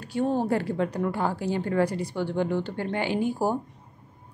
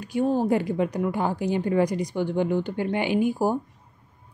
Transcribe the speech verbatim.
क्यों घर के बर्तन उठा के या फिर वैसे डिस्पोजेबल लूँ, तो फिर मैं इन्हीं को